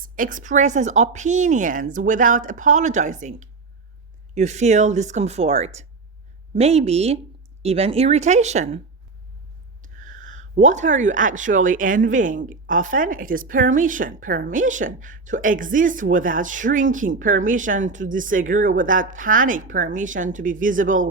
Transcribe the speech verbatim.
expresses opinions without apologizing. You feel discomfort, maybe even irritation. What are you actually envying? Often it is permission, permission to exist without shrinking, permission to disagree without panic, permission to be visible